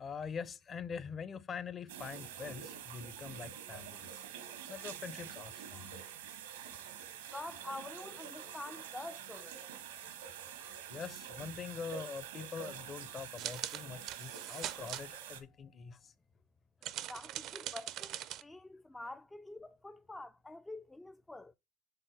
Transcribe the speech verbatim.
Uh, yes, and uh, when you finally find friends, they become like families. Metro friendships are strong. Not everyone understands the struggle. Yes, one thing uh, people don't talk about too much is how crowded everything is. Exactly. Buses, trains, market, even footpaths, everything is full.